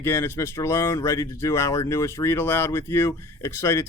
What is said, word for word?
Again, it's Mister Lone, ready to do our newest read aloud with you. Excited